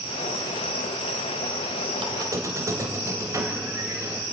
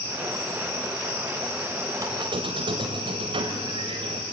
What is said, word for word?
(no speech)